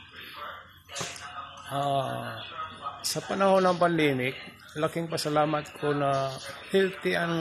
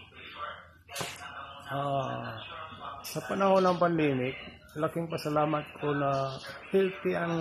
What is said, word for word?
Uh, sa panahon ng pandemic, laking pasalamat ko na healthy ang